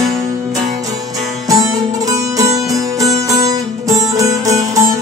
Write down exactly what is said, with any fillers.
(no speech)